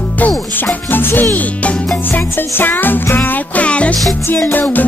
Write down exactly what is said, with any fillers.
不耍脾气，相亲相爱，快乐世界乐无